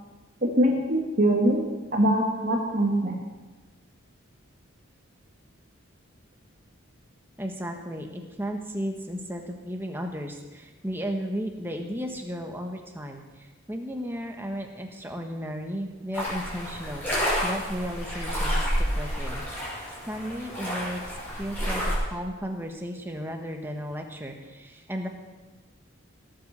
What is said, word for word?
It makes me curious about what comes next. Exactly. It plants seeds instead of giving others. The, ide- the ideas grow over time. Millionaires aren't extraordinary, they're intentional. That realization is freeing. Stanley it feels like a calm conversation rather than a lecture. And